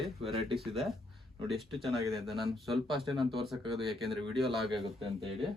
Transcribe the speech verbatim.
Varieties ಇದೆ ನೋಡಿ ಎಷ್ಟು ಚೆನ್ನಾಗಿದೆ ಅಂತ. ನಾನು ಸ್ವಲ್ಪ ಅಷ್ಟೇ ನಾನು ತೋರ್ಸಕ್ಕಾಗೋದು ಯಾಕೆಂದ್ರೆ ವಿಡಿಯೋ ಲಾಗ್ ಆಗುತ್ತೆ ಅಂತ ಹೇಳಿ.